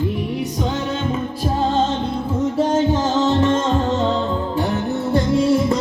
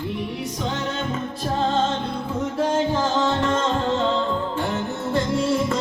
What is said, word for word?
నీ స్వరము చాలు ఉదయాన